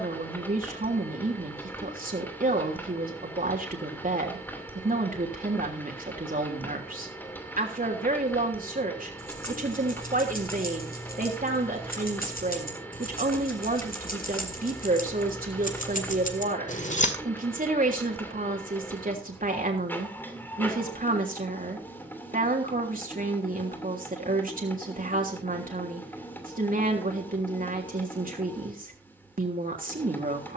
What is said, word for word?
When he reached home in the evening he felt so ill he was obliged to go to bed, with no one to attend on him except his old nurse. After a very long search, which had been quite in vain, they found a tiny spring, which only wanted to be dug deeper so as to yield plenty of water. In consideration of the policy suggested by Emily, and of his promise to her, Valancourt restrained the impulse that urged him to the house of Montoni, to demand what had been denied to his entreaties. "You will not see me, Rose?"